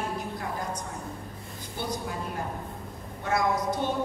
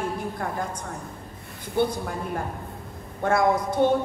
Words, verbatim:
a new car that time to go to Manila. But I was told